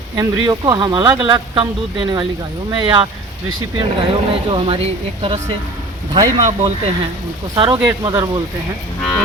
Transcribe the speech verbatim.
embryo को हम अलग अलग कम दूध देने वाली गायों में या रिसिपिएंट गायों में, जो हमारी एक तरह से ढाई माह बोलते हैं, उनको सरोगेट मदर बोलते हैं,